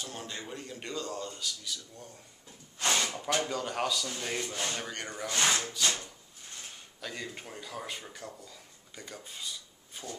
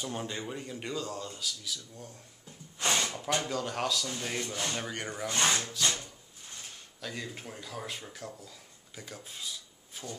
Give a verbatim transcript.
him one day, what are you going to do with all of this? And he said, well, I'll probably build a house someday, but I'll never get around to it. So I gave him twenty dollars for a couple pickups full.